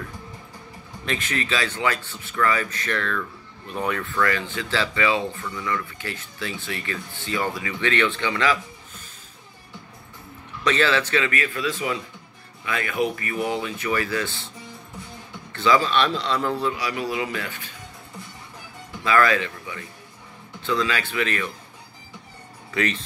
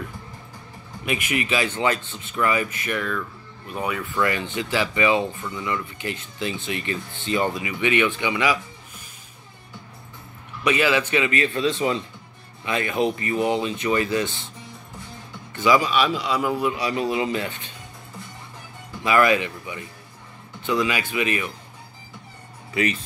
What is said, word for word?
Make sure you guys like, subscribe, share with all your friends. Hit that bell for the notification thing so you can see all the new videos coming up. But yeah, that's going to be it for this one. I hope you all enjoy this, because I'm I'm I'm a little I'm a little miffed. All right, everybody. Till the next video. Peace.